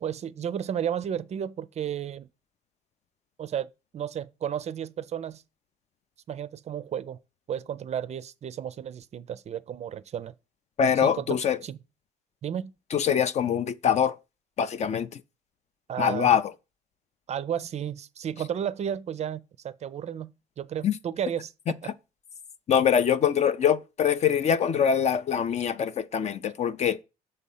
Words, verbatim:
Pues sí, yo creo que se me haría más divertido porque, o sea, no sé, conoces diez personas, pues imagínate, es como un juego. Puedes controlar diez diez emociones distintas y ver cómo reaccionan. Sí, Pero tú, control, se- sí, dime. tú serías como un dictador, básicamente, Ah, malvado. algo así. Si controlas las tuyas, pues ya, o sea, te aburres, ¿no? Yo creo. ¿Tú qué harías? No, mira, yo, contro- yo preferiría controlar la, la mía perfectamente, porque